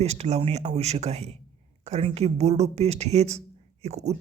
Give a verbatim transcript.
paste लावणे आवश्यक आहे, कारण की बोर्डो पेस्ट हेच एक